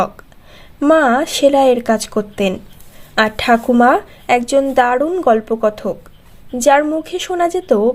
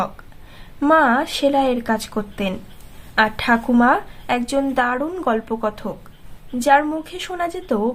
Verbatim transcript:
মা সেলাইয়ের কাজ করতেন আর ঠাকুমা একজন দারুণ গল্পকথক, যার মুখে শোনা যেত